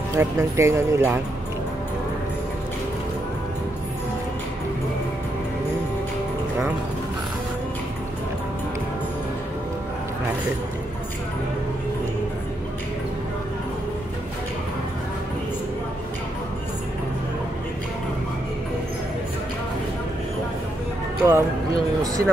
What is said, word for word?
Sarap ng tenga nila. Mm. Ah. Kain. Ito yung sinap